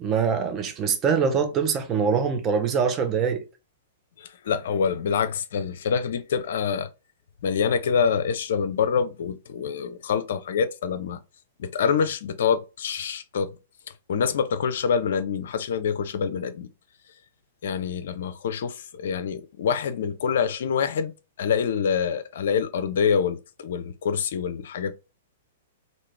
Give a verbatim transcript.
ما مش مستاهلة تقعد تمسح من وراهم ترابيزة عشر دقايق. لا هو بالعكس، ده الفراخ دي بتبقى مليانة كده قشرة من بره وت- وخلطة وحاجات، فلما بتقرمش بتقعد تش- تقعد. والناس ما بتاكلش شبه البني آدمين، محدش هناك بياكل شبه البني آدمين. يعني لما اخش اشوف يعني واحد من كل عشرين واحد الاقي ال- الاقي الارضيه وال- والكرسي والحاجات